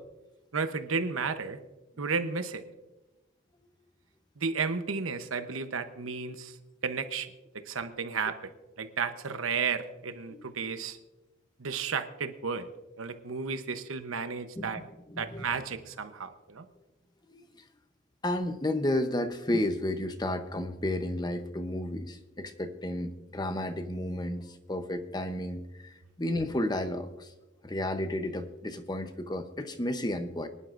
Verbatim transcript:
You know, if it didn't matter, you wouldn't miss it. The emptiness, I believe that means connection, like something happened. Like that's rare in today's distracted world. You know, like movies, they still manage that that magic somehow. You know. And then there's that phase where you start comparing life to movies, expecting dramatic moments, perfect timing, meaningful dialogues. Reality dis- disappoints because it's messy and quiet.